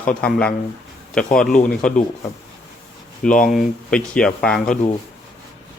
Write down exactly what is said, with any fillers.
เขาทำรังจะคลอดลูกนี่เขาดุครับลองไปเขี่ยฟางเขาดู